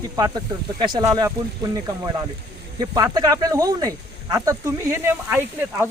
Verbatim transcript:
ती पातक ठरतं. कशाला आलोय आपण? पुण्य कमवायला आलोय. हे पातक आपल्याला होऊ नये. आता तुम्ही हे नियम ऐकलेत.